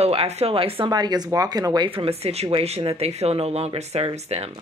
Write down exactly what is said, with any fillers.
So I feel like somebody is walking away from a situation that they feel no longer serves them.